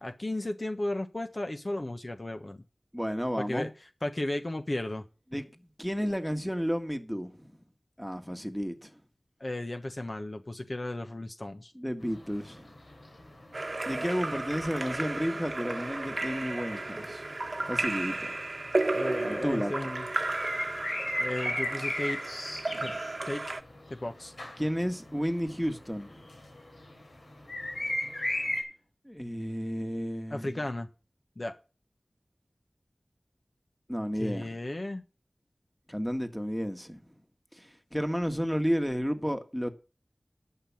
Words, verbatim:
a quince tiempos de respuesta y solo música te voy a poner. Bueno, Para que vamos. ve, para que veáis cómo pierdo. ¿De quién es la canción Love Me Do? Ah, facilito. Eh, ya empecé mal, lo puse que era de los Rolling Stones. The Beatles. ¿De qué álbum pertenece la canción Riphat de la cantante Amy Winehouse? Facilito. Eh, Tú, la. Eh, yo puse Take, Take the Box. ¿Quién es Whitney Houston? Eh... Africana. Ya. No, ni idea. ¿Qué? Cantante estadounidense. ¿Qué hermanos son los líderes del grupo Lo